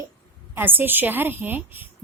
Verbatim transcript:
ऐसे शहर हैं